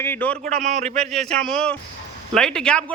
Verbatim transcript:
ఈ డోర్ కూడా మనం రిపేర్ చేసాము. Light gap